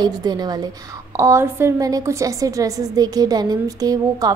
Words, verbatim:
Vibes देने वाले। और फिर मैंने कुछ ऐसे ड्रेसेस देखे डेनिम्स के, वो काफ़ी